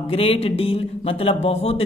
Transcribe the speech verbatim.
great deal मतलब बहुत